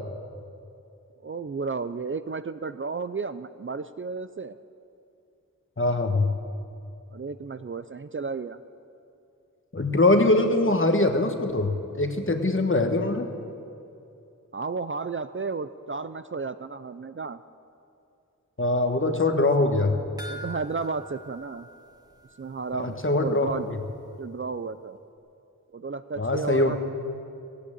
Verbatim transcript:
ओ बुरा हो गया, एक मैच उनका ड्रॉ हो गया म- बारिश की वजह से। हाँ हाँ हाँ। और एक मैच वो ऐसे ही चला गया। ड्रॉ नहीं होता तो वो हार ही जाता ना उसको तो। एक सौ तैंतीस रन बनाए थे उन्होंने। हाँ वो हार जाते, वो चार मैच हो जाता ना हारने का। हाँ वो तो अच्छा ड्रॉ हो गया। वो तो हैदराबाद से था ना, उसमें हारा। अच्छा वो वो ड्रॉ ड्रॉ, हो गया। जो ड्रॉ हुआ था, वो तो लगता हाँ छह सही ओवर हो।